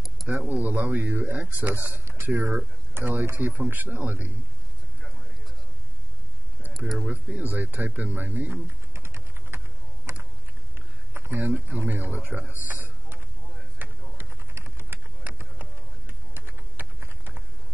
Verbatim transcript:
that will allow you access to your L A T functionality. Bear with me as I type in my name and email address.